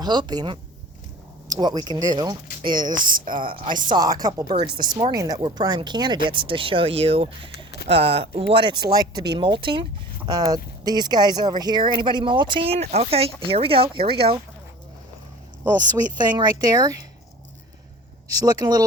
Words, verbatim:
hoping what we can do is, uh, I saw a couple birds this morning that were prime candidates to show you uh, what it's like to be molting. Uh, these guys over here, anybody molting? Okay, here we go, here we go. Little sweet thing right there. She's looking a little